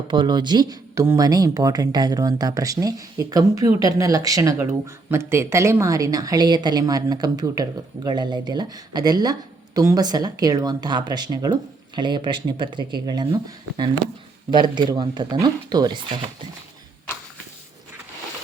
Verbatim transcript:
Topology ತುಂಬಾ important ಆಗಿರುವಂಥ ಪ್ರಶ್ನೆ. ಈ ಕಂಪ್ಯೂಟರ್ನ ಲಕ್ಷಣಗಳು ಮತ್ತು ತಲೆಮಾರಿನ ಹಳೆಯ ತಲೆಮಾರಿನ ಕಂಪ್ಯೂಟರ್ಗಳೆಲ್ಲ ಇದೆಯಲ್ಲ ಅದೆಲ್ಲ ತುಂಬ ಸಲ ಕೇಳುವಂತಹ ಪ್ರಶ್ನೆಗಳು. ಹಳೆಯ ಪ್ರಶ್ನೆ ಪತ್ರಿಕೆಗಳನ್ನು ನಾನು ಬರೆದಿರುವಂಥದ್ದನ್ನು ತೋರಿಸ್ತಾ ಹೋಗ್ತೇನೆ.